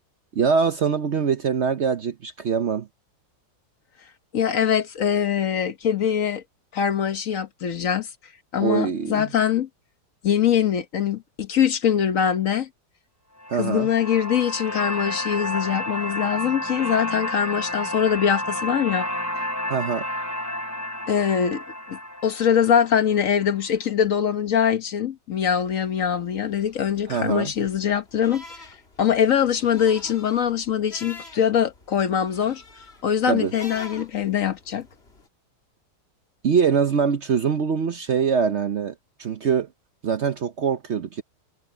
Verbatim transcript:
Ya sana bugün veteriner gelecekmiş kıyamam. Ya evet, eee, kediye karma aşı yaptıracağız. Ama Oy. zaten yeni yeni hani iki üç gündür bende Haha. kızgınlığa girdiği için karma aşıyı hızlıca yapmamız lazım ki zaten karma aşıdan sonra da bir haftası var ya. Haha. eee, O sırada zaten yine evde bu şekilde dolanacağı için miyavlaya miyavlaya dedik önce karma Haha. aşıyı hızlıca yaptıralım. Ama eve alışmadığı için bana alışmadığı için kutuya da koymam zor. O yüzden Tabii. veteriner gelip evde yapacak. İyi, en azından bir çözüm bulunmuş şey yani hani. Çünkü zaten çok korkuyordu ki.